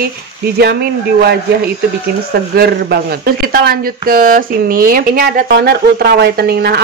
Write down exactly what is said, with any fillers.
dijamin di wajah itu bikin seger banget. Terus kita lanjut ke sini. Ini ada toner ultra whitening. Nah,